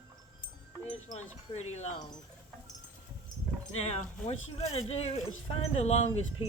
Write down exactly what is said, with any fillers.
This one's pretty long. Now, what you're going to do is find the longest piece.